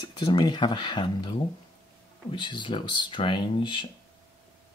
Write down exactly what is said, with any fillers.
It doesn't really have a handle, which is a little strange.